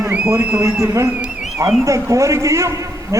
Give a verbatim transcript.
கோரிக்கை வைத்தீர்கள். அந்த கோரிக்கையும்